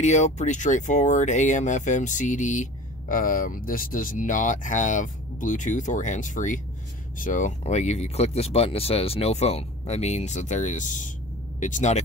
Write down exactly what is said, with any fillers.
video, pretty straightforward, A M, F M, C D. Um, this does not have Bluetooth or hands-free. So, like, if you click this button that says no phone, that means that there is, it's not a